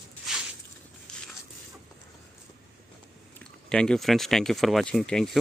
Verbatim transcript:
Thank you friends, thank you for watching, thank you.